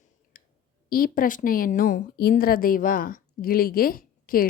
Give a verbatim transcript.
ಈ ಪ್ರಶ್ನೆಯನ್ನು ಇಂದ್ರದೇವ ಗಿಳಿಗೆ ಕೇಳಿ